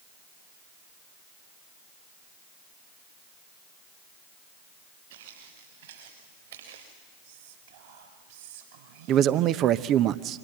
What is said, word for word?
It was only for a few months.